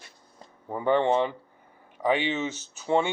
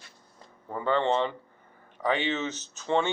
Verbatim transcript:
one by one. I use twenty